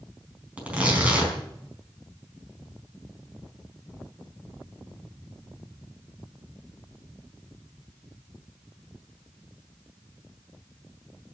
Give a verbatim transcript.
(no speech)